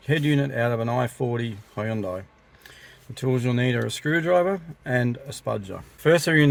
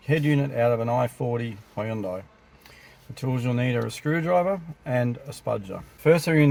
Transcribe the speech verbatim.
head unit out of an i forty Hyundai. The tools you'll need are a screwdriver and a spudger. First thing you